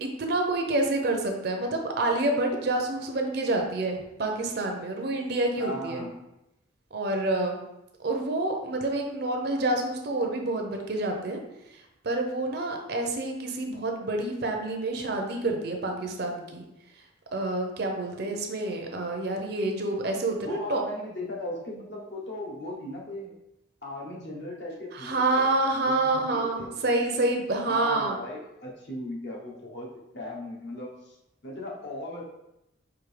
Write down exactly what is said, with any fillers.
इतना कोई कैसे कर सकता है? मतलब आलिया भट्ट जासूस बन के जाती है पाकिस्तान में, और वो इंडिया की होती है। हाँ और अ, और वो मतलब एक नॉर्मल जासूस तो और भी बहुत बन के जाते हैं, पर वो ना ऐसे किसी बहुत बड़ी फैमिली में शादी करती है पाकिस्तान की। आ, क्या बोलते हैं इसमें, अ, यार ये जो ऐसे होते हैं वो ना वाला टॉप। मैंने देखा था उसके, मतलब वो तो वो थी ना कोई आर्मी जनरल टाइप के थे वो तो, हाँ जिसकी हाँ शादी होती हाँ, है। सही सही, हाँ हाँ। भाई अच्छी मूवी थी यार वो, बहुत क्या मूवी थी मतलब। मैं तेरा और